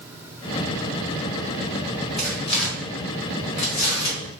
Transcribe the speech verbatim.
(no speech)